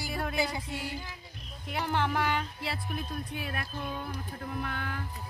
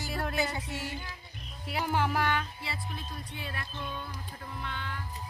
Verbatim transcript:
ধরে এসেছি। ঠিক আছে, মামা পেঁয়াজ কুলি তুলছে, দেখো আমার ছোট মামা।